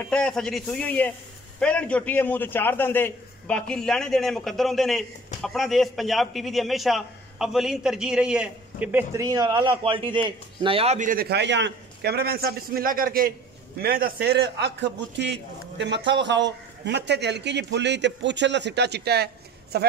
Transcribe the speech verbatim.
सजरी सूई हुई है, पहलन झोटी है, मुँह तो चार दंदे, बाकी लैने देने मुकद्दर होंदे ने। अपना देश पंजाब टीवी की हमेशा अव्वलीन तरजीह रही है कि बेहतरीन और आला क्वालिटी के नायाब हीरे दिखाए जान। कैमरामैन साहब बिस्मिल्लाह करके मैं दा सिर अख बुथी ते मत्था विखाओ, मत्थे ते हल्की जी फुल्ली ते पूछल दा सिट्टा चिट्टा है।